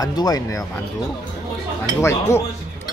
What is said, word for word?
만두가 있네요. 만두 만두가 있고